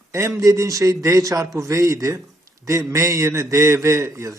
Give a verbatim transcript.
M dediğin şey D çarpı V idi. D, M yerine D V yazıyor.